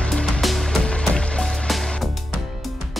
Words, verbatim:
(no speech)